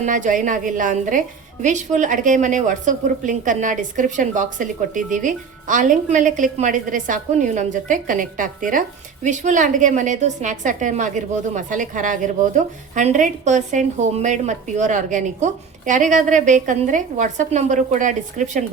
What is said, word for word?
Join ಆಗಿಲ್ಲ ಅಂದರೆ wish full ಅಡುಗೆ ಮನೆ ವಾಟ್ಸಪ್ ಗ್ರೂಪ್ ಲಿಂಕನ್ನು ಡಿಸ್ಕ್ರಿಪ್ಷನ್ ಬಾಕ್ಸಲ್ಲಿ ಕೊಟ್ಟಿದ್ದೀವಿ. ಆ ಲಿಂಕ್ ಮೇಲೆ ಕ್ಲಿಕ್ ಮಾಡಿದರೆ ಸಾಕು, ನೀವು ನಮ್ಮ ಜೊತೆ ಕನೆಕ್ಟ್ ಆಗ್ತೀರಾ. ವಿಶ್ ಫುಲ್ ಅಡುಗೆ ಮನೆದು ಸ್ನ್ಯಾಕ್ಸ್ ಐಟಮ್ ಆಗಿರ್ಬೋದು, ಮಸಾಲೆ ಖಾರ ಆಗಿರ್ಬೋದು, ಹಂಡ್ರೆಡ್ ಪರ್ಸೆಂಟ್ ಹೋಮ್ ಮೇಡ್ ಮತ್ತು ಪ್ಯೂರ್ ಆರ್ಗ್ಯಾನಿಕ್ಕು. ಯಾರಿಗಾದರೆ ಬೇಕಂದರೆ ವಾಟ್ಸಪ್ ನಂಬರು ಕೂಡ ಡಿಸ್ಕ್ರಿಪ್ಷನ್